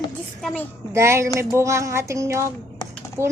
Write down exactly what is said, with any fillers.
Diyos kami. Dahil may bunga ang ating nyog.